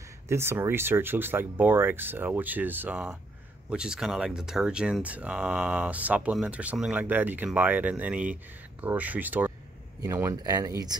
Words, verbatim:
Did some research. Looks like borax, uh, which is uh, which is kind of like detergent uh, supplement or something like that. You can buy it in any grocery store. You know, when Anne eats